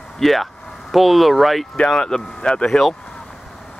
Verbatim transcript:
Yeah, pull a little right down at the at the hill.